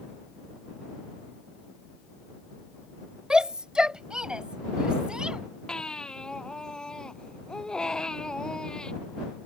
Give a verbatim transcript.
Mister Penis, you see?